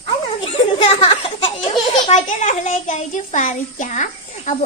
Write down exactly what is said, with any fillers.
അത് നോക്കി മറ്റുള്ള കഴിച്ച് പറിക്കാം. അപ്പൊ